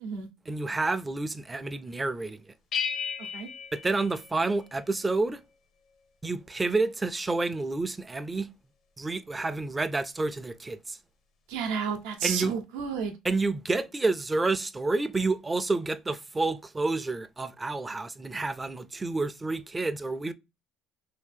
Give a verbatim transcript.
mm-hmm. and you have Luz and Amity narrating it. Okay. But then on the final episode, you pivoted to showing Luz and Amity re- having read that story to their kids. Get out, that's and so you, good. And you get the Azura story, but you also get the full closure of Owl House, and then have, I don't know, two or three kids, or we